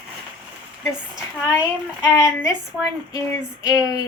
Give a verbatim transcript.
this time, and this one is a